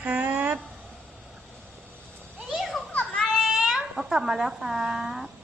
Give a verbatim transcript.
ครับเขากลับมาแล้วเขากลับมาแล้วครับ